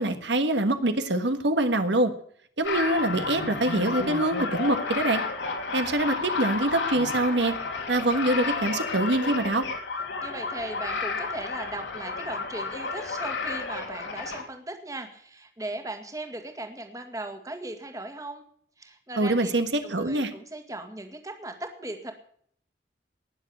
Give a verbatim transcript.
Lại thấy á là mất đi cái sự hứng thú ban đầu luôn, giống như á là bị ép là phải hiểu theo cái hướng mà chuẩn mực vậy đó bạn. Làm sao để mà tiếp nhận kiến thức chuyên sâu nè, mà vẫn giữ được cái cảm xúc tự nhiên khi mà đọc? Như vậy thì bạn cũng có thể là đọc lại cái đoạn truyện yêu thích sau khi mà bạn đã xem phân tích nha, để bạn xem được cái cảm nhận ban đầu có gì thay đổi không. Ngoài Ừ, ra để mình thì xem xét nhiều thử người nha. cũng sẽ chọn những cái cách mà tách biệt thật